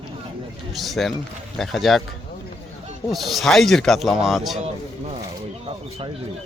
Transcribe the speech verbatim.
উঠছেন, দেখা যাক। ও সাইজের কাতলা মাছ।